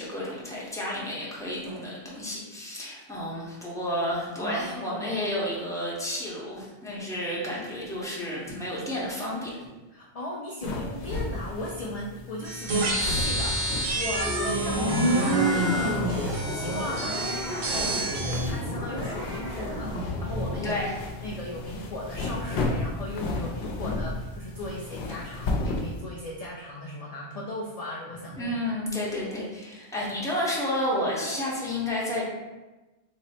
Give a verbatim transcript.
这个你在家里面也可以用的东西。嗯，不过对我们也有一个气炉，但是感觉就是没有电的方便。哦，你喜欢用电的？我喜欢，我就喜欢那个，我我希望它相当于水是的，然后我们对那个有明火的烧水，然后又有明火的，就是做一些家常，也可以做一些家常的什么麻婆豆腐啊，如果想。嗯，对对对，哎，你这么说，我下次应该在。